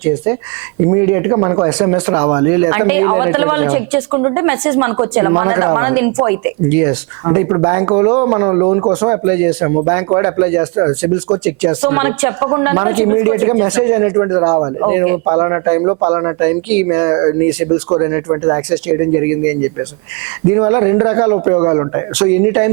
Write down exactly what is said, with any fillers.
చేస్తే ఇమీడియట్ గా మనకు ఎస్ఎంఎస్ రావాలి, లేదా అవతల వాళ్ళు చెక్ చేసుకుంటుంటే మెసేజ్ మనకు వచ్చేలా మనది ఇన్ఫో అయితే. yes అంటే ఇప్పుడు బ్యాంకులో మనం లోన్ కోసం అప్లై చేసాము, బ్యాంక్ వాడు అప్లై చేస్తారు, సిబిల్ స్కోర్ చెక్ చేస్తారు, సో మనకు చెప్పకుండా మనకి ఇమీడియట్ గా మెసేజ్ అనేటువంటిది రావాలి. నేను పలానా టైంలో పలానా టైంకి నీ సిబిల్ స్కోర్ అనేటువంటిది యాక్సెస్ చేయడం జరిగింది అని చెప్పేసి. దీనివల్ల రెండు రకాల ఉపయోగాలు ఉంటాయి. So any time